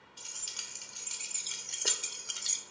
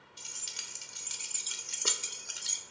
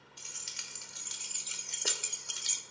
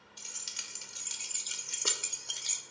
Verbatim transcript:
(no speech)